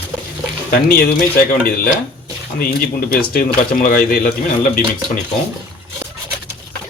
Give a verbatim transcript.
தண்ணி எதுவுமே சேர்க்க வேண்டியதில்லை. அந்த இஞ்சி பூண்டு பேஸ்ட்டு, இந்த பச்சை மிளகாய் இது எல்லாத்தையுமே நல்லா இப்படி மிக்ஸ் பண்ணிப்போம்.